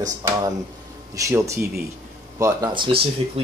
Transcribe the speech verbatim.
on the Shield T V, but not specifically